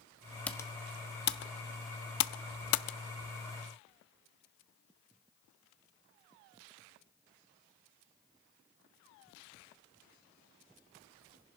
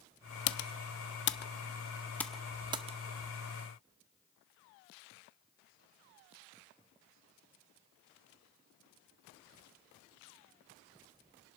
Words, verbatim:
(no speech)